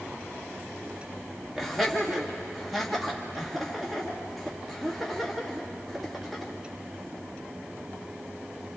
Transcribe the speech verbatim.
(no speech)